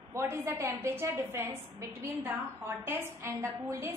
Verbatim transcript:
What is the temperature difference between the hottest and the cool day